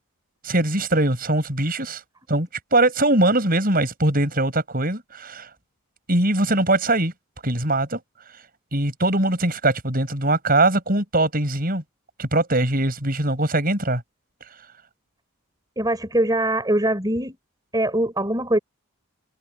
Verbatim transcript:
seres estranhos, são os bichos. Então, tipo, parece, são humanos mesmo, mas por dentro é outra coisa. E você não pode sair, porque eles matam. E todo mundo tem que ficar, tipo, dentro de uma casa com um totemzinho que protege e esses bichos não conseguem entrar. Eu acho que eu já, eu já vi é, o- alguma coisa